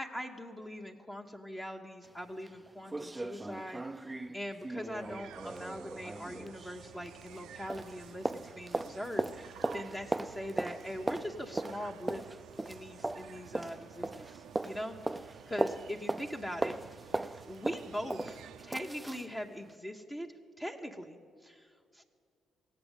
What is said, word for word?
I do believe in quantum realities. I believe in quantum Footsteps suicide. On concrete, and because I don't uh, amalgamate our universe like in locality unless it's being observed, then that's to say that, hey, we're just a small blip in these in these uh, existence, you know? Because if you think about it, we both technically have existed, technically,